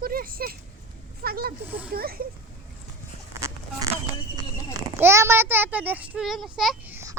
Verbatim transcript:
পুরুষে পাগলা কুকুর এ আমার তো একটা রেস্টুরেন্ট আছে